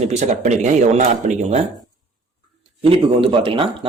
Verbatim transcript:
இந்த பீஸை கட் பண்ணியிருக்கேன். இதை ஒன்றா ஆட் பண்ணிக்கோங்க. இனிப்புக்கு வந்து பார்த்தீங்கன்னா